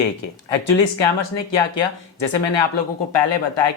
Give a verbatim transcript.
के। Actually scammers ने क्या किया, जैसे मैंने आप लोगों को पहले बताया